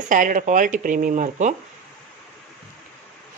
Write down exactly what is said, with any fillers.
சாரியோட குவாலிட்டி ப்ரீமியமாக இருக்கும்.